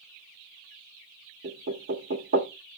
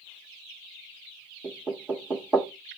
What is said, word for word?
(no speech)